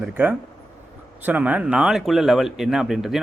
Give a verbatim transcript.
இருக்கேன். ஸோ நம்ம நாளைக்குள்ள லெவல் என்ன அப்படின்றதையும்